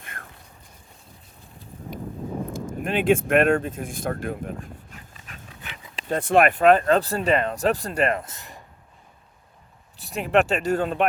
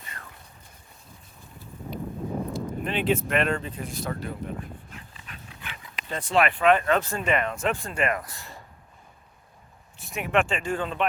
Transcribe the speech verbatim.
And then it gets better because you start doing better. That's life, right? Ups and downs, ups and downs. Just think about that dude on the bike.